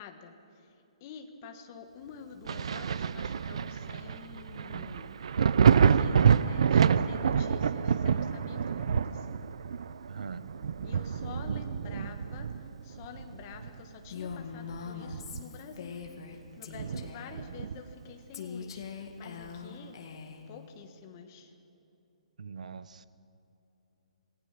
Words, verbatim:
nada. E passou uma ou duas horas nós ficamos sem notícias, sem saber o que aconteceu. Uhum. E eu só lembrava, só lembrava que eu só tinha Your passado por isso no Brasil. No Brasil várias vezes eu fiquei sem luz, mas aqui pouquíssimas. Nossa.